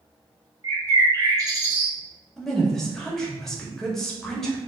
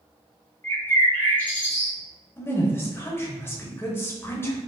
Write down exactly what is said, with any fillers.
The men of this country must be good sprinters.